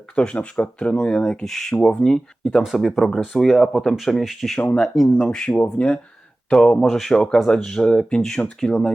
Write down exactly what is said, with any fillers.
ktoś na przykład trenuje na jakiejś siłowni i tam sobie progresuje, a potem przemieści się na inną siłownię, to może się okazać, że pięćdziesiąt kilo na